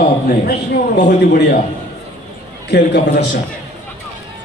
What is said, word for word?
आपने बहुत ही बढ़िया खेल का प्रदर्शन।